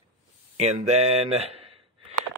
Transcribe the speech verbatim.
And then